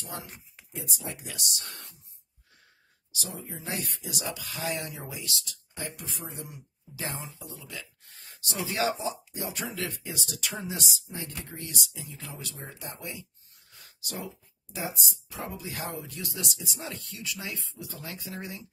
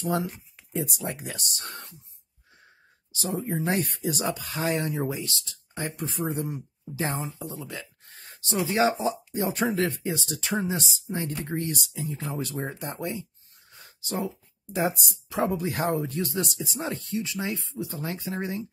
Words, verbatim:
next one, it's like this. So your knife is up high on your waist. I prefer them down a little bit. So the, uh, the alternative is to turn this ninety degrees, and you can always wear it that way. So that's probably how I would use this. It's not a huge knife with the length and everything,